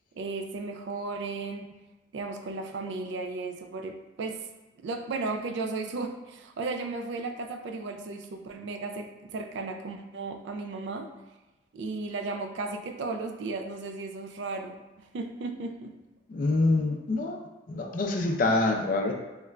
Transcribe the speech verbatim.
eh, se mejoren, digamos, con la familia y eso, por- pues, lo, bueno, aunque yo soy su, o sea, yo me fui de la casa, pero igual soy súper mega ce- cercana como a mi mamá y la llamo casi que todos los días, no sé si eso es raro. Mm, no, no, no sé si tan raro.